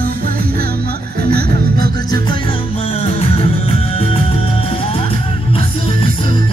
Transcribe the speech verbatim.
(no speech)